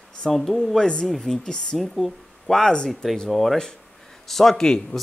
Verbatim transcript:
São duas e vinte e cinco, quase três horas. Só que